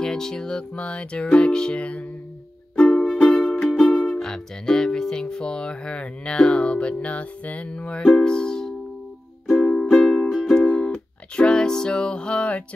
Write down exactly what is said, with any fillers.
Can't you look my direction? I've done everything for her now, but nothing works. I try so hard to